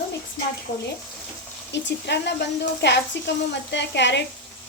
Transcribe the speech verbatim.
Mix ಮಾಡ್ಕೊಳ್ಳಿ. ಈ ಚಿತ್ರಾನ್ನ ಬಂದು ಕ್ಯಾಪ್ಸಿಕಮ್ಮು ಮತ್ತು ಕ್ಯಾರೆಟ್